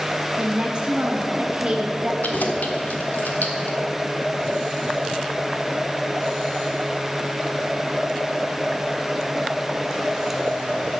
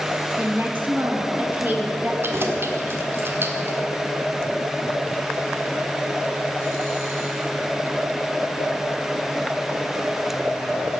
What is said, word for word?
The next moment, Katie ducked.